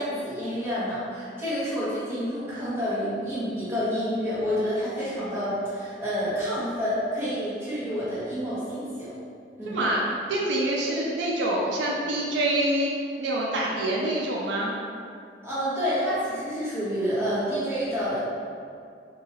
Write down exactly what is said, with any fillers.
电子音乐呢？这个是我最近入坑的一一一个音乐，我觉得它非常的呃，亢奋，可以治愈我的 emo 心情。嗯。是吗？电子音乐是那种像 DJ 那种打碟那种吗？呃，对，它其实是属于，呃，DJ 的